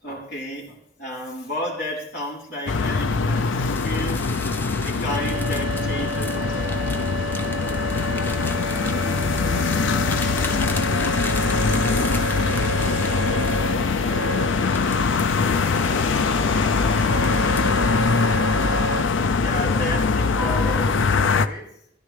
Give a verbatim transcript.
Okay. Um, wow, that sounds like an intense experience, the kind that changes you. Yeah, that's the power of stories.